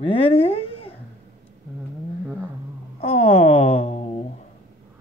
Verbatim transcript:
Really? Oh.